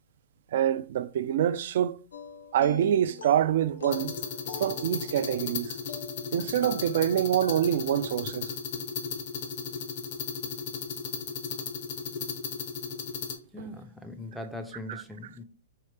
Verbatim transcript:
And the beginners should ideally start with one from each categories instead of depending on only one sources. Yeah, I mean that that's interesting.